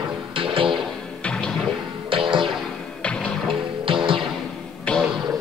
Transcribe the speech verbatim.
(no speech)